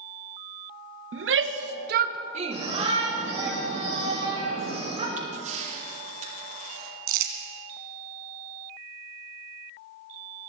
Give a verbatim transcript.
Mister Peanut.